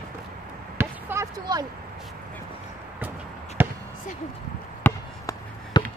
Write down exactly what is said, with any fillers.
That's five to one. Seven.